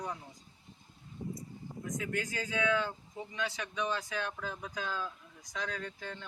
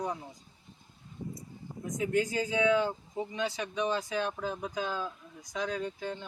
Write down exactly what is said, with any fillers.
પછી બીજી જે ફૂગનાશક દવા છે આપણે બધા સારી રીતે